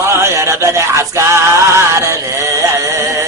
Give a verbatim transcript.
يا رب العسكر